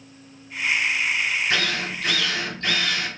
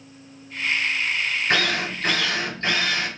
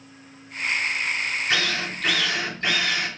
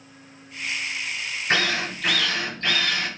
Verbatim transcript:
(no speech)